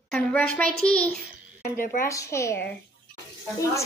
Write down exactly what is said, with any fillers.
Time to brush my teeth. Time to brush hair.